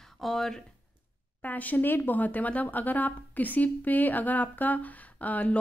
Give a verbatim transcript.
और पैशनेट बहुत है। मतलब अगर आप किसी पे अगर आपका